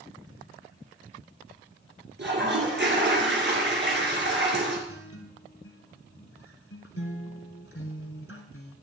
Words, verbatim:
(no speech)